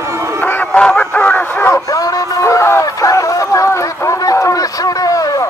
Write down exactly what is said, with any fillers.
Keep moving through the chute. Down in the area. Keep moving through the chute area.